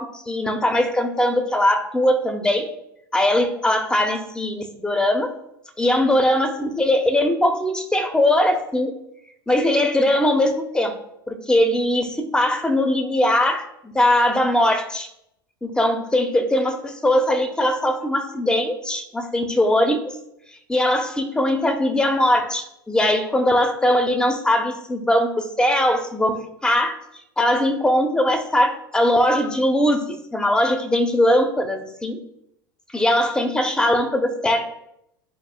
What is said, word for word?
que não tá mais cantando, que ela atua também. Aí ela, ela tá nesse, nesse dorama. E é um dorama, assim, que ele, ele é um pouquinho de terror, assim, mas ele é drama ao mesmo tempo, porque ele se passa no limiar da, da morte. Então, tem, tem umas pessoas ali que elas sofrem um acidente, um acidente de ônibus, e elas ficam entre a vida e a morte. E aí, quando elas estão ali, não sabem se vão para o céu, se vão ficar, elas encontram essa a loja de luzes, que é uma loja que vende lâmpadas, assim, e elas têm que achar a lâmpada certa